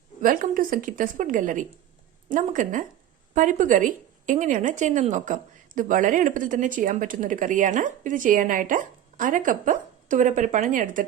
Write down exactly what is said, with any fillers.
Welcome to സംഗീതാസ് food gallery. നമുക്കിന്ന് പരിപ്പ് കറി എങ്ങനെയാണ് ചെയ്യുന്നതെന്ന് നോക്കാം. ഇത് വളരെ എളുപ്പത്തിൽ തന്നെ ചെയ്യാൻ പറ്റുന്ന ഒരു കറിയാണ്. ഇത് ചെയ്യാനായിട്ട് അര കപ്പ് തുവരപ്പരിപ്പാണ് ഞാൻ എടുത്തിട്ടുള്ളത്.